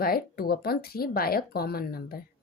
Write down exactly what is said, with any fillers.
by two upon three by a common number.